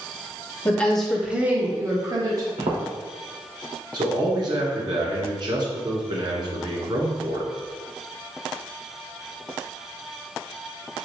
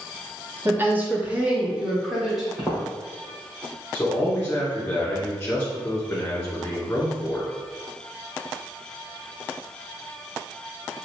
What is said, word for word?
But as for paying your credit... So always after that, I knew just what those bananas were being grown for.